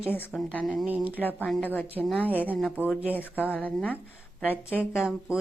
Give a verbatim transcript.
చేసుకుంటానండి. ఇంట్లో పండుగ వచ్చినా ఏదైనా పూజ చేసుకోవాలన్నా ప్రత్యేక పూజ